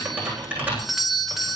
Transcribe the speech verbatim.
(no speech)